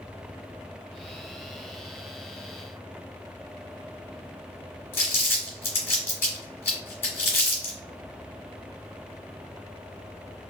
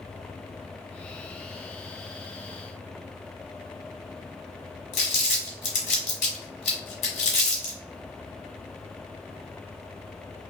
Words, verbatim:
(no speech)